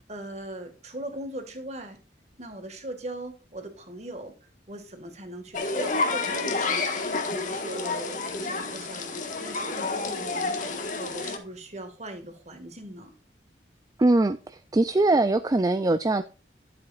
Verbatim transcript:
呃，除了工作之外，那我的社交、我的朋友，我怎么才能去做到这两件事情？我觉得有点儿不太行。那这样方面，呃，我是不是需要换一个环境呢？嗯，的确有可能有这样